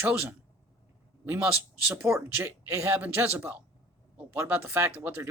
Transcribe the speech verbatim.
chosen. We must support Ahab and Jezebel. Well, what about the fact that what they're doing